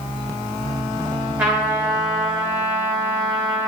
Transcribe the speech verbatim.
(no speech)